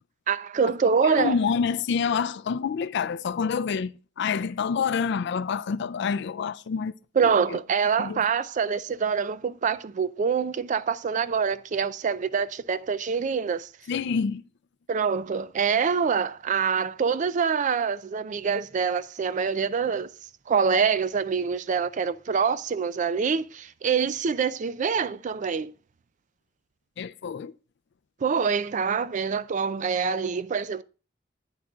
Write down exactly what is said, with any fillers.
A cantora, O nome, assim, eu acho tão complicado. É só quando eu vejo. Ah, é de tal dorama, ela passa em tal. Aí eu acho mais. pronto, ela passa nesse dorama com o Park Bo-gum, que tá passando agora, que é o Se a Vida Te Der Tangerinas. Sim, Pronto, ela, a, todas as amigas dela, assim, a maioria das colegas, amigos dela que eram próximos ali, eles se desviveram também. e foi. Foi, tá vendo atual, é, ali, por exemplo.